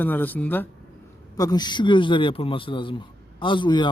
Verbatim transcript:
arasında bakın şu gözleri yapılması lazım. Az uyan.